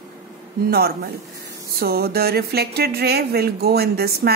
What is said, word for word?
normal. So the reflected ray will go in this manner.